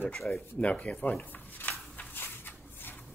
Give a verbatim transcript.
which I now can't find.